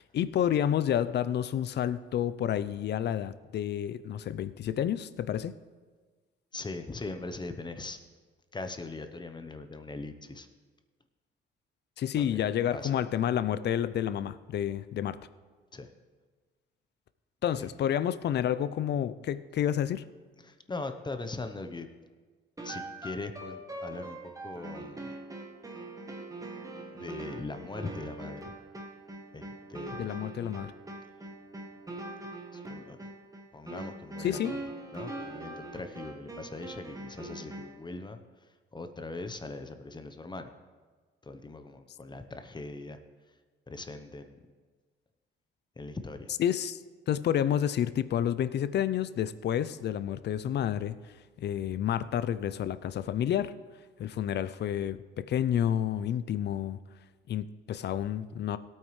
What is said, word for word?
Y podríamos ya darnos un salto por ahí a la edad de, no sé, veintisiete años, ¿te parece? Sí, sí, me parece que tenés casi obligatoriamente que meter una elipsis, Sí, sí, ya donde llegar como vas. al tema de la muerte de la, de la mamá de, de Marta. Sí. Entonces, podríamos poner algo como, ¿qué, qué ibas a decir? No, estaba pensando que si querés podés hablar un poco de la muerte de la madre. De la Este, muerte de la madre. Pongamos que Sí, muera, sí, ¿no? Un evento trágico que le pasa a ella que quizás hace que vuelva otra vez a la desaparición de su hermano. Todo el tiempo como con la tragedia presente en, en la historia. sí es. Entonces podríamos decir, tipo, a los veintisiete años, después de la muerte de su madre, eh, Marta regresó a la casa familiar. El funeral fue pequeño, íntimo, in- pues aún no